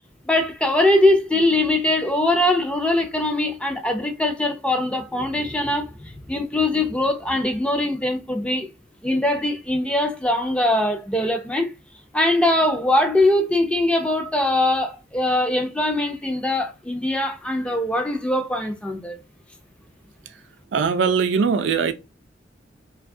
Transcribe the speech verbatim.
But coverage is still limited. Overall, rural economy and agriculture form the foundation of inclusive growth, and ignoring them could be hinder the India's long uh, development. And uh, what do you thinking about uh, uh, employment in the India, and uh, what is your points on that? Uh, well, you know, I